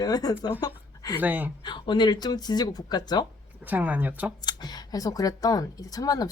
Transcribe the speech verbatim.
이러면서 네. 언니를 좀 지지고 볶았죠. 장난이었죠. 그래서 그랬던 이제 첫 만남